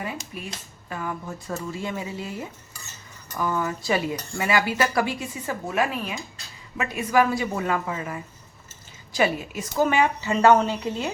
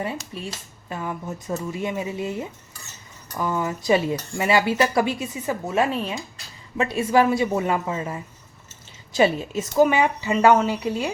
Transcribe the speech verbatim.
करें प्लीज़, बहुत ज़रूरी है मेरे लिए ये। चलिए, मैंने अभी तक कभी किसी से बोला नहीं है बट इस बार मुझे बोलना पड़ रहा है। चलिए, इसको मैं अब ठंडा होने के लिए